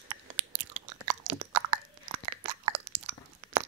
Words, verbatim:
(no speech)